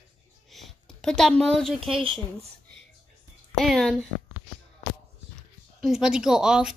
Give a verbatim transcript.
put that notifications, and he's about to go off